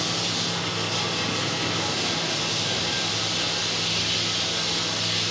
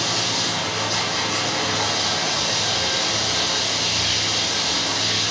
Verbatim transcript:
(no speech)